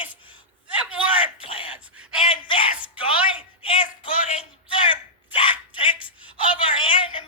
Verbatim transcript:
them war plans. And this guy is putting their tactics over enemy